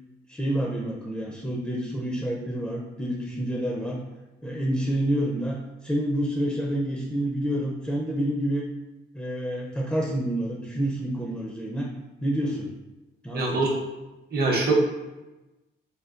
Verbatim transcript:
Şey var benim aklımda, yani soru deli soru işaretleri var, deli düşünceler var. Eee, endişeleniyorum da. Senin bu süreçlerden geçtiğini biliyorum. Sen de benim gibi, eee, takarsın bunları, düşünürsün bu konular üzerine. Ne diyorsun? Ne Ya yapalım? dost ya şu